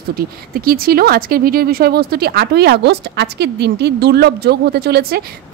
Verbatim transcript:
তো কি ছিল আজকের ভিডিওর বিষয়বস্তুটি? আটই আগস্ট আজকের দিনটি দুর্লভ যোগ হতে চলেছে।